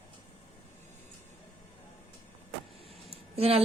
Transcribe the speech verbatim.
இது